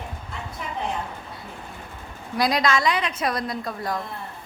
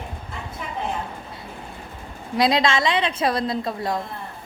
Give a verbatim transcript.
अच्छा गया। मैंने डाला है रक्षाबंधन का ब्लॉग।